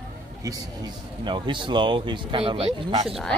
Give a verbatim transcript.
He's, he's, you know, he's slow. He's kind Maybe. of like he's should I?